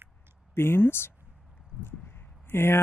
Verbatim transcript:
beans, and